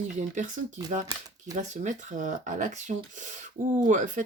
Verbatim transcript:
Il y a une personne qui va, qui va se mettre à l'action. Ou faites